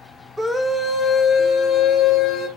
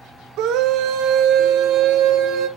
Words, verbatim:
(no speech)